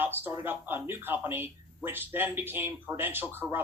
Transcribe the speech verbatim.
started up a new company, which then became Prudential Carruthers.